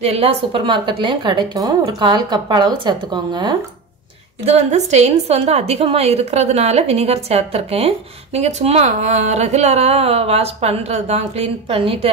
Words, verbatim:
இது எல்லா சூப்பர் மார்க்கெட்லயும் கிடைக்கும். ஒரு கால் கப் அளவு சேர்த்துக்கோங்க. இது வந்து ஸ்டெயின்ஸ் வந்து அதிகமாக இருக்கிறதுனால வினிகர் சேர்த்துருக்கேன். நீங்கள் சும்மா ரெகுலராக வாஷ் பண்ணுறது தான், க்ளீன் பண்ணிவிட்டு